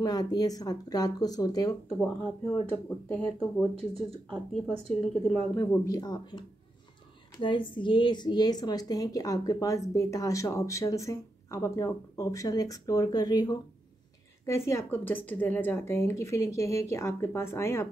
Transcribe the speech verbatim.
में आती है साथ रात को सोते वक्त तो वो आप है, और जब उठते हैं तो वो चीज़ जो आती है फर्स्ट चीज़ उनके दिमाग में वो भी आप है। गाइस ये ये समझते हैं कि आपके पास बेतहाशा ऑप्शंस हैं, आप अपने ऑप्शन एक्सप्लोर कर रही हो। गाइस ये आपको जस्टिस देना चाहते हैं। इनकी फीलिंग ये है कि आपके पास आए, आप